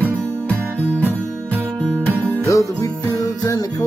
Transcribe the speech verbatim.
Though the wheat fields and the